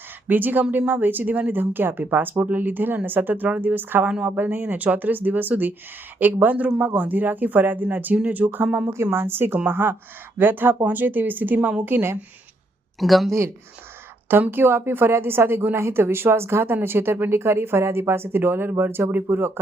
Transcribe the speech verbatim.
બીજી કંપનીમાં વેચી દેવાની ધમકી આપી, પાસપોર્ટ લઈ લીધેલ અને સતત ત્રણ દિવસ ખાવાનું આપેલ નહીં અને ચોત્રીસ દિવસ સુધી એક બંધ રૂમમાં ગોંધી રાખી ફરિયાદીના જીવને જોખમમાં મૂકી માનસિક મહા વ્યથા પહોંચે તેવી સ્થિતિમાં મૂકીને ગંભીર ધમકીઓ આપી ફરિયાદી સાથે ગુનાહિત વિશ્વાસઘાત અને છેતરપિંડી કરી ફરિયાદી પાસેથી ડોલર બળજબરીપૂર્વક